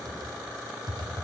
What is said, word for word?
(no speech)